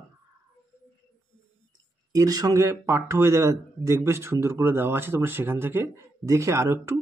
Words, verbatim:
এর সঙ্গে পাঠ্য বই দেখবে সুন্দর করে দেওয়া আছে, তোমরা সেখান থেকে দেখে আরও একটু